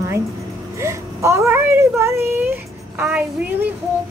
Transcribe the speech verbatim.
Alright, everybody, I really hope